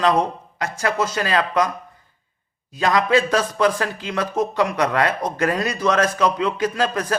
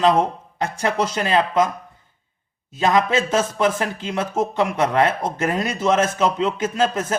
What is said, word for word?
ना हो। अच्छा क्वेश्चन है आपका। यहाँ पे दस परसेंट कीमत को कम कर रहा है और गृहिणी द्वारा इसका उपयोग कितना प्रतिशत